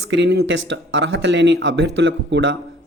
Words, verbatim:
screening test అర్హత లేని అభ్యర్థులకు కూడా